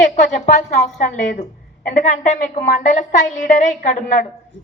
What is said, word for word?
ఎక్కువ చెప్పాల్సిన అవసరం లేదు, ఎందుకంటే మీకు మండల స్థాయి లీడరే ఇక్కడ ఉన్నాడు.